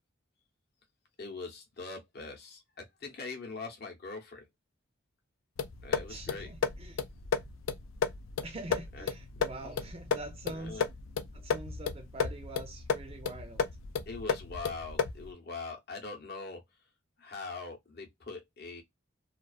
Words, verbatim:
It was the best. I think I even lost my girlfriend. Yeah, it was great. Yeah. Wow, that sounds yeah. that sounds that the party was really wild. It was wild. It was wild. I don't know how they put a